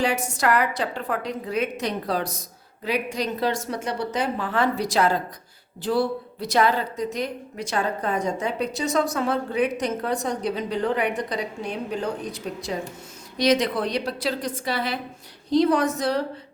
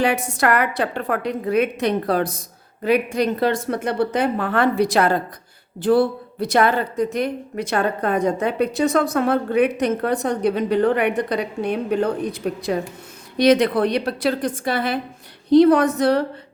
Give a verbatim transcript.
Let's start chapter fourteen great thinkers. Great thinkers मतलब होता है महान विचारक, जो विचार रखते थे विचारक कहा जाता है। Pictures of some of great thinkers are given below, right the correct name below each picture. ये देखो ये पिक्चर किसका है? He was the